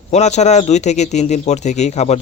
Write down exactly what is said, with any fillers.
পোনা ছাড়া দুই থেকে তিন দিন পর থেকেই খাবার